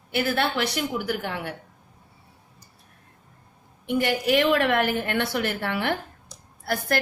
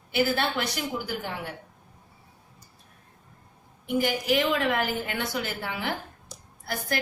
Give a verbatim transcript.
இதுதான் கொஸ்டின் கொடுத்துருக்காங்க. இங்க ஏவோட வேல்யூ என்ன சொல்லியிருக்காங்க? A set